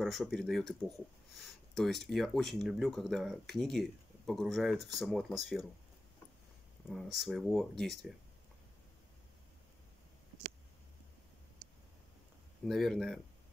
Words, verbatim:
хорошо передает эпоху. То есть я очень люблю, когда книги погружают в саму атмосферу своего действия. Наверное,